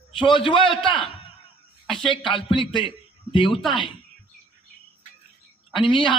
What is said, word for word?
सोजवळता असे काल्पनिक ते देवता आहे. आणि मी